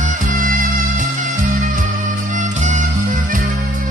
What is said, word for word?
(no speech)